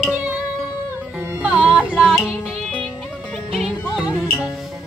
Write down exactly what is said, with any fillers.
mà lại đi duyên con tình